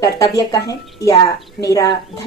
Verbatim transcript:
कर्तव्य कहें या मेरा